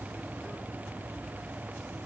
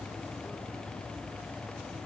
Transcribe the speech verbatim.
(no speech)